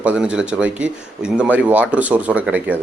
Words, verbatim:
பதினஞ்சு லட்ச ரூபாய்க்கு இந்த மாதிரி வாட்டர் சோர்ஸோட கிடைக்காது.